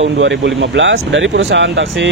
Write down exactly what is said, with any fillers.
tahun dua ribu lima belas dari perusahaan taksi